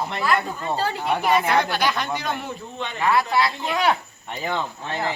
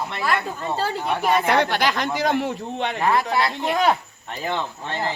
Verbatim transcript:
અમારી વાત તો તમે પતા શાંતિ રો હું જોવારે હા તાકો આયો